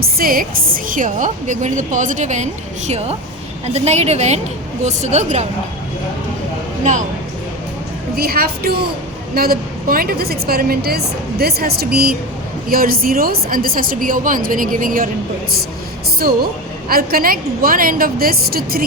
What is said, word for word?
six here, we're going to the positive end here, and the negative end goes to the ground. Now, we have to, now the point of this experiment is this has to be your zeros and this has to be your ones when you're giving your inputs. So, I'll connect one end of this to three.